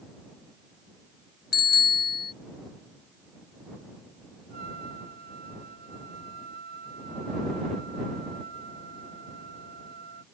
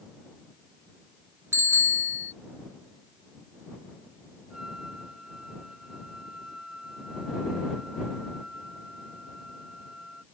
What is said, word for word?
(no speech)